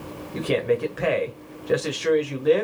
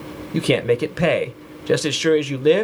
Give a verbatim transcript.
You can't make it pay. Just as sure as you live,